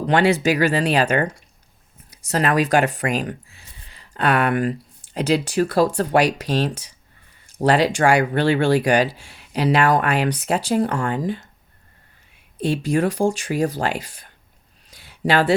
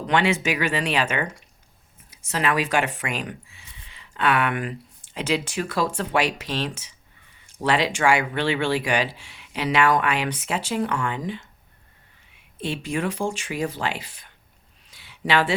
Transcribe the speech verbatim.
One is bigger than the other. So now we've got a frame. Um, I did two coats of white paint, let it dry really, really good. And now I am sketching on a beautiful tree of life. Now this